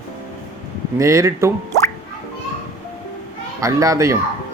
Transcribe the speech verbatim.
നേരിട്ടും അല്ലാതെയും